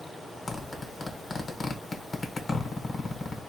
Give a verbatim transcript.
(no speech)